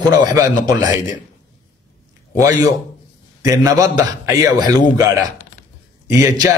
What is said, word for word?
kuna waxba aad noqon lahaydeen waayo dee nabadda ayaa wax lagu gaadhaa iyo